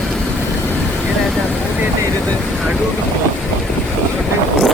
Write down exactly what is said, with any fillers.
ഇങ്ങനെ തന്നെ മൂന്ന് തന്നെ ഇരുന്ന് നടുവൊക്കെ പോവാം.